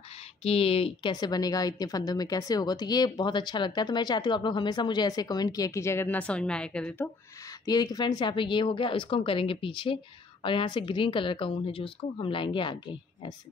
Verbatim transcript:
कि कैसे बनेगा, इतने फंदों में कैसे होगा। तो ये बहुत अच्छा लगता है। तो मैं चाहती हूँ आप लोग हमेशा मुझे ऐसे कमेंट किया कीजिए अगर ना समझ में आया करे तो। तो ये देखिए फ्रेंड्स, यहाँ पे ये हो गया, इसको हम करेंगे पीछे, और यहाँ से ग्रीन कलर का ऊन है जो उसको हम लाएंगे आगे ऐसे।